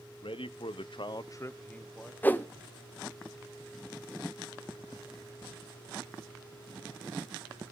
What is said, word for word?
Ready for the trial trip, Team Flight?